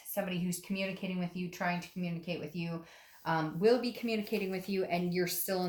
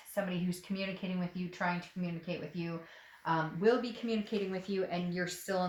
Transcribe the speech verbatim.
somebody who's communicating with you, trying to communicate with you, um, will be communicating with you, and you're still